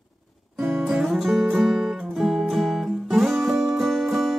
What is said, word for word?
(no speech)